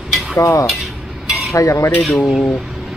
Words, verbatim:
ก็ถ้ายังไม่ได้ดู